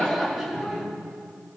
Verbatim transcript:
(no speech)